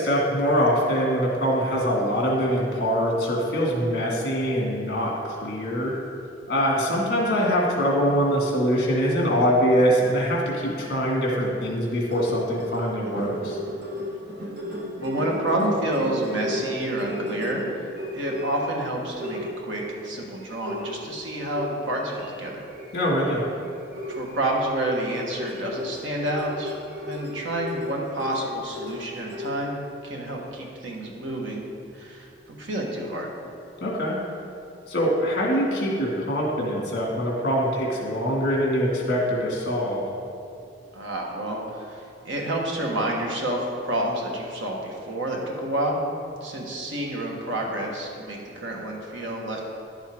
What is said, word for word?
Except more often when a problem has a lot of moving parts or feels messy and not clear. Uh, sometimes I have trouble when the solution isn't obvious and I have to keep trying different things before something finally works. Well, when a problem feels messy or unclear, it often helps to make a quick, simple drawing just to see how the parts fit together. No, really? For problems where the answer doesn't stand out, then trying one possible solution at a time can help keep things moving from feeling too hard. Okay. So how do you keep your confidence up when a problem takes longer than you expected to solve? Ah, well, it helps to remind yourself of problems that you've solved before that took a while, since seeing your own progress can make the current one feel less